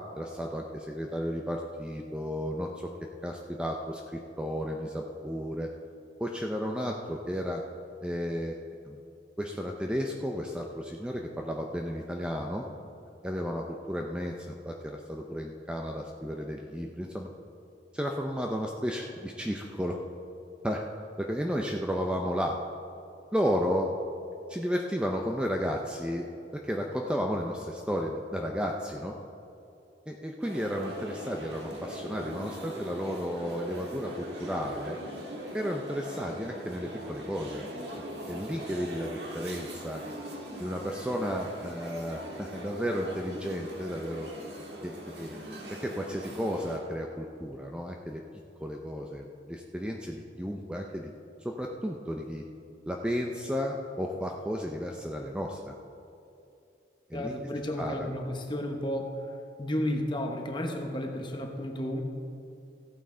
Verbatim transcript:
era stato anche segretario di partito, non so che caspita altro, scrittore, mi sa pure. Poi ce n'era un altro che era, eh, questo era tedesco, quest'altro signore che parlava bene l'italiano, che aveva una cultura immensa, infatti era stato pure in Canada a scrivere dei libri, insomma c'era formata una specie di circolo, eh, e noi ci trovavamo là. Loro si divertivano con noi ragazzi perché raccontavamo le nostre storie da ragazzi, no? E, e quindi erano interessati, erano appassionati, nonostante la loro elevatura culturale, erano interessati anche nelle piccole cose. È lì che vedi la differenza di una persona eh, davvero intelligente, davvero, perché qualsiasi cosa crea cultura, no? Anche le piccole cose, le esperienze di chiunque, anche di, soprattutto di chi la pensa o fa cose diverse dalle nostre. Eh, diciamo che è una questione un po' di umiltà, perché magari sono quelle persone appunto